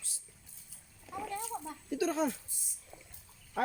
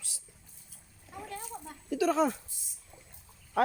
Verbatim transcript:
Dito na ka.